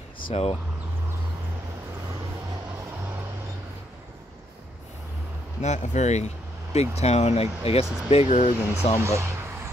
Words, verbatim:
So not a very big town. I, I guess it's bigger than some, but